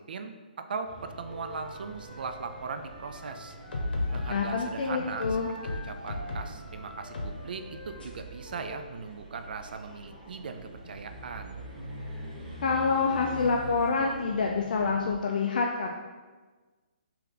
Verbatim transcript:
rutin atau pertemuan langsung setelah laporan diproses. Nah, Penghargaan penting sederhana itu. seperti ucapan kas terima kasih publik itu juga bisa ya menumbuhkan rasa memiliki dan kepercayaan. Kalau hasil laporan tidak bisa langsung terlihat, Kak,